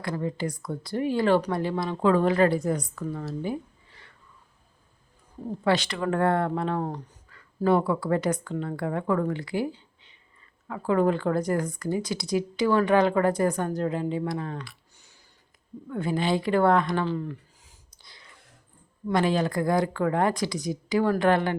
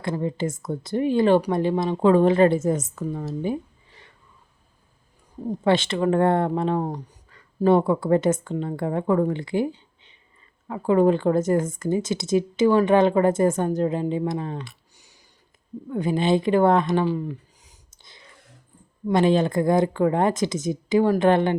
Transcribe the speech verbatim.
పక్కన పెట్టేసుకోవచ్చు. ఈలోపు మళ్ళీ మనం కుడుములు రెడీ చేసుకుందామండి. ఫస్ట్ గుండగా మనం నూకొక్క పెట్టేసుకున్నాం కదా కుడుములకి, ఆ కుడుములు కూడా చేసేసుకుని చిట్టి చిట్టి ఉండ్రాలు కూడా చేసాను చూడండి. మన వినాయకుడి వాహనం మన ఎలక గారికి కూడా చిట్టి చిట్టి ఉండ్రాలు